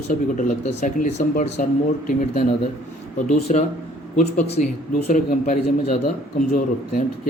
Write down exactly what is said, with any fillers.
सभी को डर लगता है। Secondly some birds are more timid then other, और दूसरा कुछ पक्षी दूसरे के कंपैरिजन में ज़्यादा कमज़ोर होते हैं।